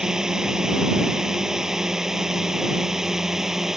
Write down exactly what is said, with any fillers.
(no speech)